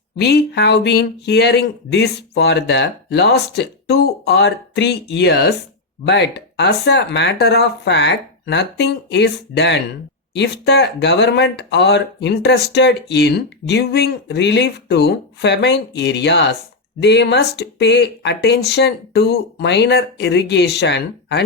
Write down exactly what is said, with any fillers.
We have been hearing this for the last two or three years, but as a matter of fact, nothing is done. If the government are interested in giving relief to famine areas, they must pay attention to minor irrigation and